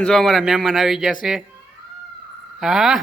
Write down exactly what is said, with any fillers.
જો અમારા મહેમાન આવી ગયા છે. હા